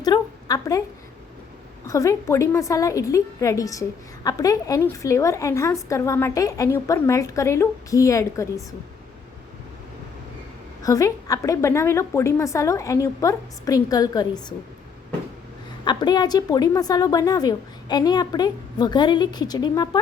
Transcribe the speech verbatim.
મિત્રો આપણે હવે પોડી મસાલા ઇડલી રેડી છે. આપણે એની ફ્લેવર એન્હાન્સ કરવા માટે એની ઉપર મેલ્ટ કરેલું ઘી એડ કરીશું. હવે આપણે બનાવેલો પોડી મસાલો એની ઉપર સ્પ્રિંકલ કરીશું. આપણે આ જે પોડી મસાલો બનાવ્યો એને આપણે વઘારેલી ખીચડીમાં પણ